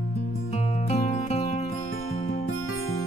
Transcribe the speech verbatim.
(no speech)